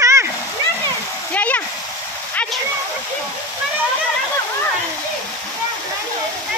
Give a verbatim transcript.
kah? Ya ya. Aduh.